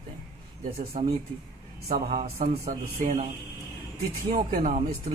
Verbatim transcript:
हैं, जैसे समिति, सभा, संसद, सेना। तिथियों के नाम स्त्री